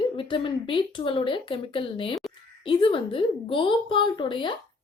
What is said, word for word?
Vitamin B twelve உடைய chemical name. இது வந்து கோபால்ட் உடைய